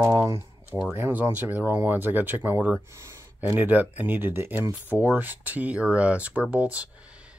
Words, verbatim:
wrong, or Amazon sent me the wrong ones. I got to check my order. I ended up, I needed the M four T or uh, square bolts.